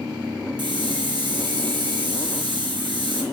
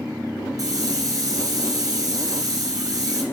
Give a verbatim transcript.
(no speech)